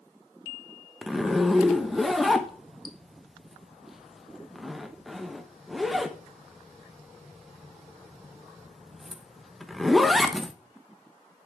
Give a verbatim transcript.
(no speech)